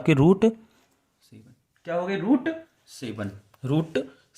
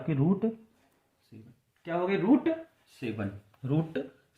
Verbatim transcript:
कि root seven क्या हो गया, रूट सेवन, रूट